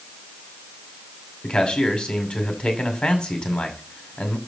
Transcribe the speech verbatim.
The cashier seemed to have taken a fancy to Mike, and